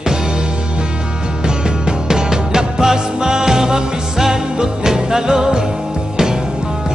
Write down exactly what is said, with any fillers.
La Pasma va pisando el talón